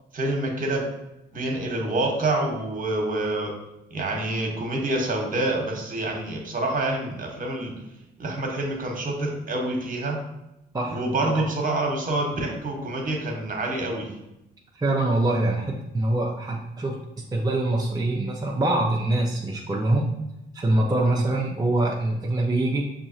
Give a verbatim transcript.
فيلم كده بينقل الواقع ويعني كوميديا سوداء، بس يعني بصراحة يعني من الأفلام اللي أحمد حلمي كان شاطر قوي فيها. صح. وبرضه بصراحة على مستوى الضحك والكوميديا كان عالي قوي. فعلا والله، يعني حتة إن هو حتى شفت استقبال المصريين مثلا، بعض الناس مش كلهم، في المطار مثلا، هو إن الأجنبي يجي